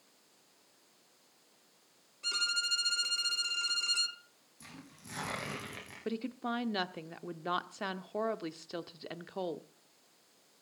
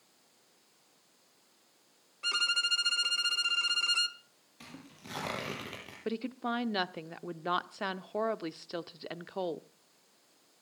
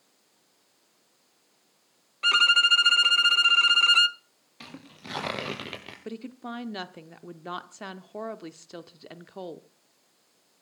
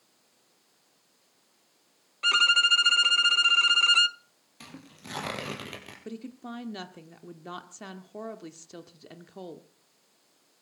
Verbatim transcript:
But he could find nothing that would not sound horribly stilted and cold.